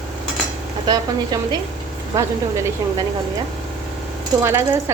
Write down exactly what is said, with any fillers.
आता आपण ह्याच्यामध्ये भाजून ठेवलेले शेंगदाणे घालूया. तुम्हाला जर